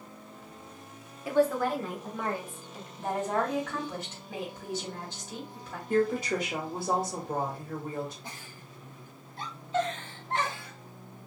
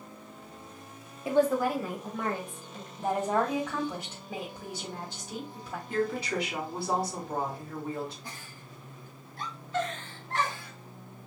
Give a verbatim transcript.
It was the wedding night of Marius. That is already accomplished, may it please your majesty. Here Patricia was also brought in her wheelchair.